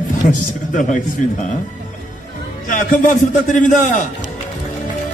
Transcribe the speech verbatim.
시작하도록 하겠습니다. 자, 큰 박수 부탁드립니다.